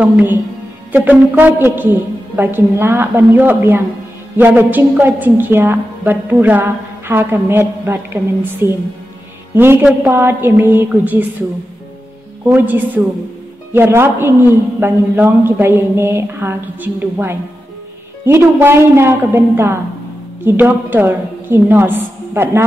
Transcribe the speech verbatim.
me tepen ko yaki bakin la ban yo biang ya bacing ko cingkia bat pura ha kamet bat kamen sim ngi ke pat yame ku jisu ko jisu ya rap ini bangin long ki bayene ha ki cingdu wai ngi du wai na ka benta ki doctor ki nurse bat na